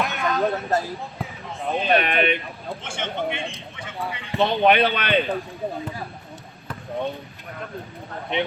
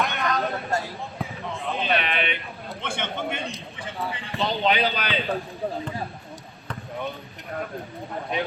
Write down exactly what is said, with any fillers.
我想分给你，我想分给你。放位啦喂。